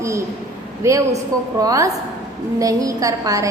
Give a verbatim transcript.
ई, वे उसको क्रॉस नहीं कर पा रहे।